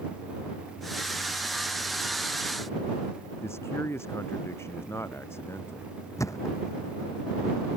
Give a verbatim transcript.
This curious contradiction is not accidental.